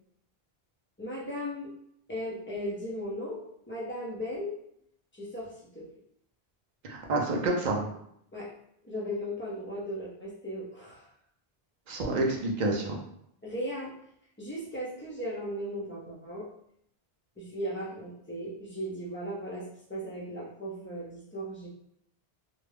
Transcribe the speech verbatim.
Madame, elle, elle dit mon nom. Madame Ben, tu sors s'il te plaît. Ah, c'est comme ça, Ouais, j'avais même pas le droit de le rester au cours. sans explication. Rien. Jusqu'à ce que j'ai ramené mon papa. Je lui ai raconté. Je lui ai dit voilà, voilà ce qui se passe avec la prof euh, d'histoire. J'ai